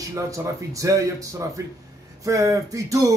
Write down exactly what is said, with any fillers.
تصرى في الجزائر، تصرى في في تونس.